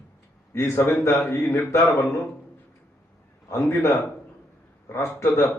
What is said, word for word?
ಈ ಸಂವಿಧಾನ ಈ ನಿರ್ಧಾರವನ್ನು ಅಂದಿನ ರಾಷ್ಟ್ರದ